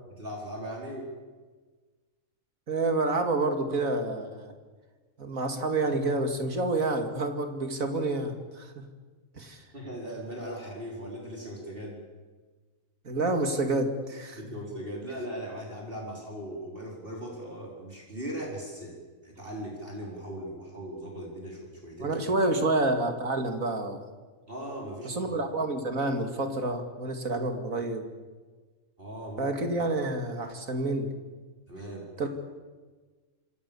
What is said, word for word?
بتلعب ألعاب يعني؟ آه، بلعبها برضو كده مع اصحابي يعني كده، بس مش قوي يعني. بيكسبوني يعني. بين على حريف ولا أنت لسه مستجد؟ لا، مستجد. لسه مستجد. لا لا لا، واحد قاعد بيلعب مع أصحابه بقاله بقاله فترة أه مش كبيرة، بس اتعلم اتعلم وحاول وحاول يظبط الدنيا شوية شويتين وانا شويه تلاتة. بشويه اتعلم بقى. أه بس مفيش هم بيلعبوها من زمان، من فتره، وانا لسه لعبها من قريب. أه ممكن. فاكيد يعني احسن مني. تمام.